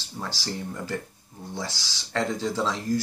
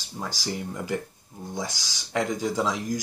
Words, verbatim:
might seem a bit less edited than I usually